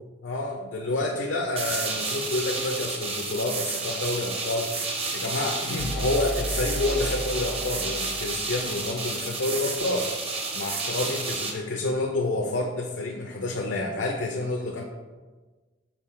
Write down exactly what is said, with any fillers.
اه دلوقتي لا، المفروض يقول لك دلوقتي اصل البطولات، اصل دوري ابطال. يا جماعه هو الفريق هو اللي خد دوري ابطال، مش كريستيانو رونالدو اللي خد دوري ابطال. مع احترامي، كريستيانو رونالدو هو فرد في فريق من حداشر لاعب، هل كريستيانو رونالدو كان